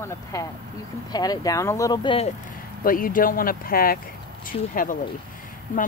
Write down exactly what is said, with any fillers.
want to pat. You can pat it down a little bit, but you don't want to pack too heavily.